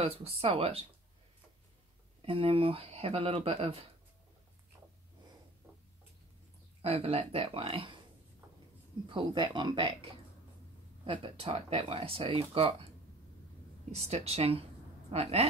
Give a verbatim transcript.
We'll sew it, and then we'll have a little bit of overlap that way and pull that one back a bit tight that way, so you've got your stitching like that.